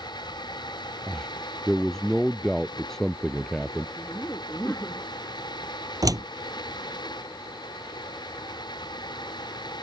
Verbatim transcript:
There was no doubt that something had happened.